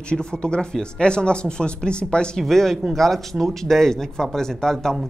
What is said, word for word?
tiro fotografias. Essa é uma das funções principais que veio aí com o Galaxy Note dez, né, que foi apresentado e está muito